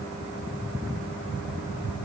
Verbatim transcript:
(no speech)